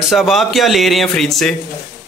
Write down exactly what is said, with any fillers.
साहब आप क्या ले रहे हैं फ्रिज से?